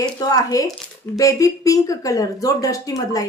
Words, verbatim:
तो आहे baby pink colour, जो डस्टी मधला आहे।